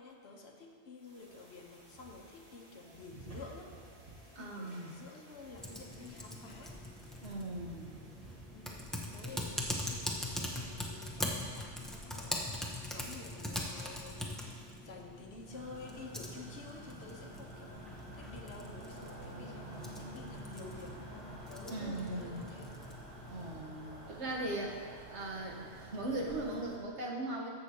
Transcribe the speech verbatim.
Tớ sẽ thích đi du lịch ở biển, xong rồi thích đi kiểu nghỉ dưỡng. À, nghỉ dưỡng thôi là cái việc đi khám phá. Ừ. Dành tí đi chơi, đi kiểu chill chill ấy, thì tớ sẽ không kiểu thích đi leo núi, đi đi làm nhiều việc. Thực ra thì à, mỗi người đúng là mỗi người mỗi cây mỗi hoa.